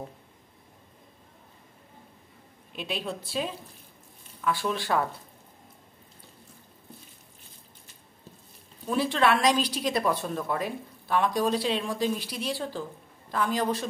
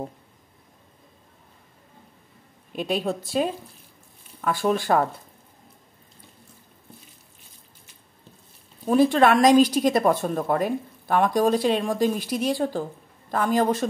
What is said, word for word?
এটাই হচ্ছে আসল স্বাদ। উনি একটু রান্নায় মিষ্টি খেতে পছন্দ করেন, তো আমাকে বলেছেন এর মধ্যে মিষ্টি দিয়েছো তো, তো আমি অবশ্য